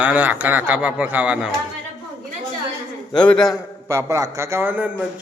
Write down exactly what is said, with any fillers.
ના ના આખા આખા પાપડ ખાવાના હોય બેટા પાપડ આખા ખાવાના